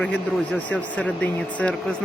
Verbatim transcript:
Дорогі друзі, ось я всередині церкви.